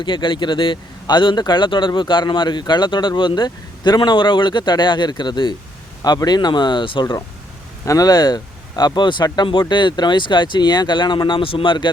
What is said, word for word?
கழிக்கிறது அது வந்து கள்ளத்தொடர்பு காரணமாக இருக்குது. கள்ளத்தொடர்பு வந்து திருமண உறவுகளுக்கு தடையாக இருக்கிறது அப்படின்னு நம்ம சொல்கிறோம். அதனால் அப்போது சட்டம் போட்டு இத்தனை வயசுக்கு ஆச்சு ஏன் கல்யாணம் பண்ணாமல் சும்மா இருக்க